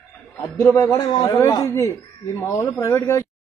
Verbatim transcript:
పది రూపాయలు కూడా మా వాళ్ళు ప్రైవేట్ గా